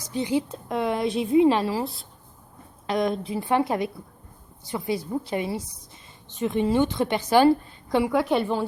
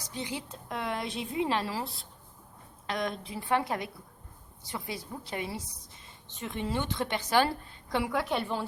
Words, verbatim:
Spirit, euh, j'ai vu une annonce euh, d'une femme qui avait, sur Facebook qui avait mis sur une autre personne, comme quoi qu'elle vendait